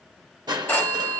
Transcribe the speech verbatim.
(no speech)